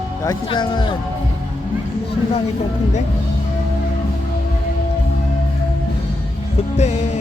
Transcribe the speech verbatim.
야시장은 신랑이 좀 큰데? 그때